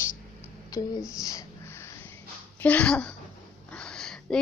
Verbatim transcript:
对，这。